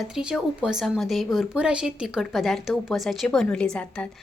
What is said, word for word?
रात्रीच्या उपवासामध्ये भरपूर असे तिखट पदार्थ उपवासाचे बनवले जातात.